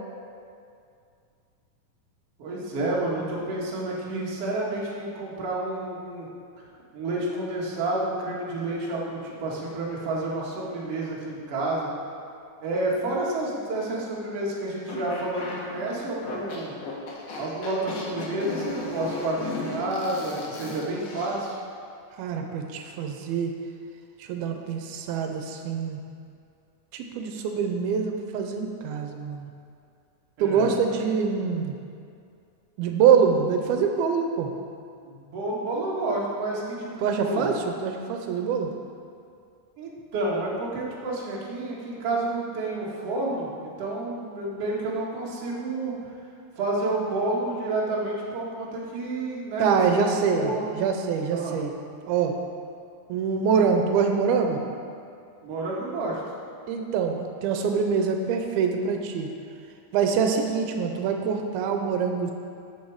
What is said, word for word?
Pois é, mano, eu tô pensando aqui seriamente em comprar um, um, um leite condensado, um creme de leite, algo tipo assim, pra me fazer uma sobremesa aqui em casa. É, fora essas, essas sobremesas que a gente já falou, conhece algum, alguma outra sobremesa assim, que eu posso fazer em casa, que seja bem fácil? Cara, pra te fazer, deixa eu dar uma pensada assim, tipo de sobremesa pra fazer em casa, mano. Tu é. gosta de, de bolo? Dá de fazer bolo, pô. Bolo, bolo eu gosto, mas tem tipo... Tu acha fácil? Tu acha fácil fazer bolo? Então, é porque, tipo assim, aqui, aqui em casa eu não tenho forno, então eu meio que eu não consigo fazer o bolo diretamente por conta que... Né, tá, já sei, já sei, já sei. Ó, um morango, tu gosta de morango? Morango eu gosto. Então, tem uma sobremesa perfeita pra ti. Vai ser a seguinte, mano, tu vai cortar o morango